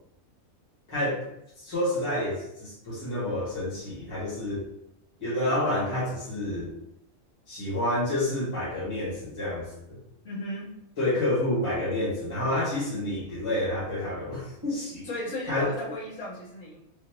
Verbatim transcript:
他说实在也只不是那么生气，他就是有的老板他只是喜欢就是摆个面子这样子，嗯哼，对客户摆个面子，然后他其实你 delay 了，他对他没有关系。所以所以在会议上，其实你